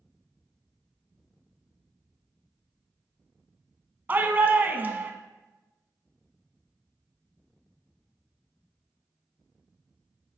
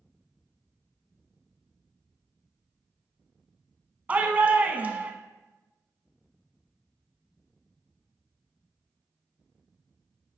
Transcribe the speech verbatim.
Are you ready?